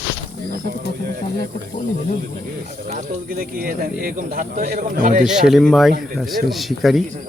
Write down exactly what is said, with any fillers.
আমাদের সেলিম ভাই শিকারী।